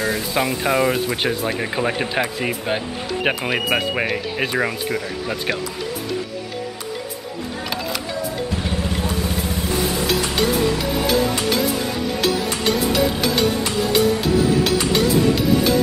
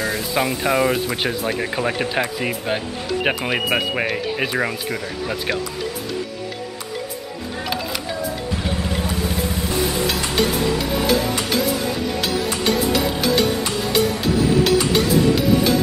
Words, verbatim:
There's Songtaos, which is like a collective taxi, but definitely the best way is your own scooter. Let's go.